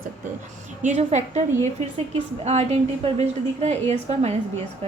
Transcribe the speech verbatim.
सकते हैं। ये जो फैक्टर ये फिर से किस आइडेंटिटी पर बेस्ड दिख रहा है, ए स्क्वायर माइनस बी स्क्वायर।